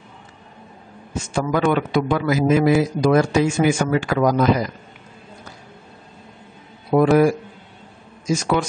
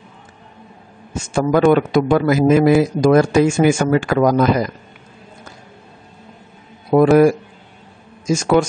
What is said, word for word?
सितंबर और अक्टूबर महीने में दो हज़ार तेईस में सबमिट करवाना है। और इस कोर्स